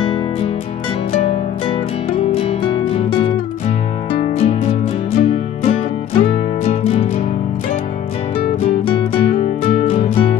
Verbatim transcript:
(no speech)